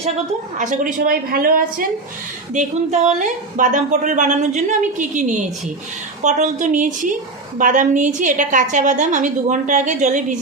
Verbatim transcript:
স্বাগত, আশা করি সবাই ভালো আছেন। দেখুন তাহলে বাদাম পটল বানানোর জন্য আমি কি কি নিয়েছি। পটল তো নিয়েছি, বাদাম নিয়েছি, এটা কাঁচা বাদাম আমি দু ঘন্টা আগে জলে ভিজিয়ে